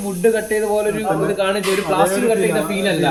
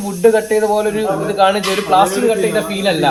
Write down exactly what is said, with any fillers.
Would cut ചെയ്ത പോലെ ഒരു ഇത് കാണിച്ച ഒരു പ്ലാസ്റ്റിക് കട്ട് ചെയ്ത ഫീൽ അല്ല.